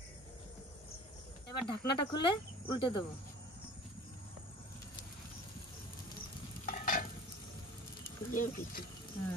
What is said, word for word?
এবার ঢাকনাটা খুলে উল্টে দেবো।